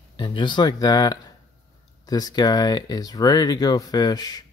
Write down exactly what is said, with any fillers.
And just like that, this guy is ready to go fish.